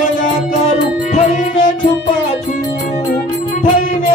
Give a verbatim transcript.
करू थैने छुपा छु थैने